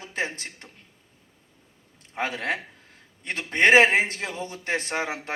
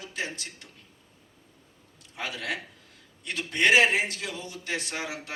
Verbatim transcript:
ಹೋಗುತ್ತೆ ಅನಿಸಿತ್ತು. ಆದರೆ ಇದು ಬೇರೆ ರೇಂಜ್ಗೆ ಹೋಗುತ್ತೆ ಸರ್ ಅಂತ